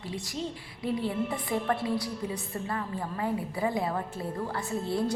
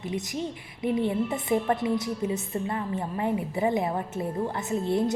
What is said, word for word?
పిలిచి, నేను ఎంతసేపటి నుంచి పిలుస్తున్నా మీ అమ్మాయి నిద్ర లేవట్లేదు, అసలు ఏం